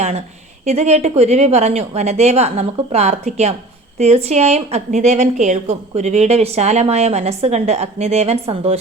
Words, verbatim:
ാണ് ഇത് കേട്ട് കുരുവി പറഞ്ഞു, വനദേവ, നമുക്ക് പ്രാർത്ഥിക്കാം. തീർച്ചയായും അഗ്നിദേവൻ കേൾക്കും. കുരുവിയുടെ വിശാലമായ മനസ്സ് കണ്ട് അഗ്നിദേവൻ സന്തോഷിച്ചു.